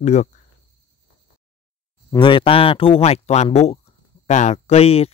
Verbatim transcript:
được. Người ta thu hoạch toàn bộ cả cây